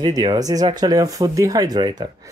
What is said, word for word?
videos is actually a food dehydrator.